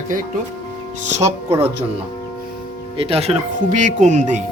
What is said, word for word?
একটু সফট করার জন্য। এটা আসলে খুবই কম দিই।